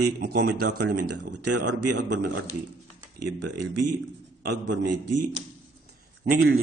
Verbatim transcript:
مقاومة ده أقل من ده، وبالتالي الار بي أكبر من الار دي، يبقى البي أكبر من الدي. نيجي